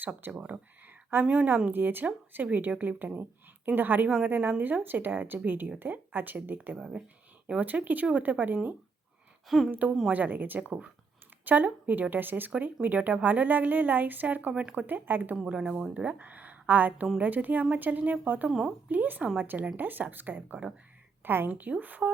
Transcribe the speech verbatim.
সবচেয়ে বড়। আমিও নাম দিয়েছিলাম সেই ভিডিও ক্লিপটা নেই, কিন্তু হাঁড়ি ভাঙাতে নাম দিয়েছিলাম, সেটা হচ্ছে ভিডিওতে আছে, দেখতে পাবে। এবছর কিছু হতে পারিনি, তবু মজা লেগেছে খুব। চলো ভিডিওটা শেষ করি। ভিডিওটা ভালো লাগলে লাইক শেয়ার কমেন্ট করতে একদম ভুলো না বন্ধুরা। আর তোমরা যদি আমার চ্যানেলে প্রথম প্লিজ আমার চ্যানেলটা সাবস্ক্রাইব করো। Thank you for